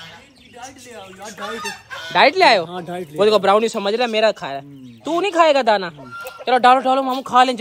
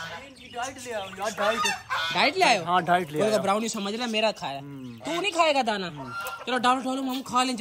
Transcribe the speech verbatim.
Diet ले आओ यार, डाइट डाइट ले आयो। हाँ डाइट ले। वो देखो ब्राउनी समझ रहा है, मेरा खाया, तू नहीं खाएगा दाना। चलो डालो डालो, हम खा लेंगे।